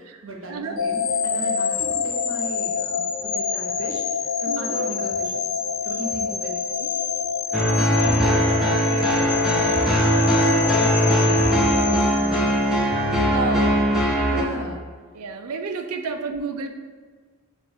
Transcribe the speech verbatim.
But that is game. And then I had to protect my uh, protect that fish from other bigger fishes from eating it. Yeah, maybe look it up on Google.